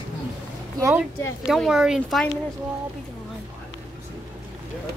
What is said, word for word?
Yeah, well, don't worry, in five minutes we'll all be gone.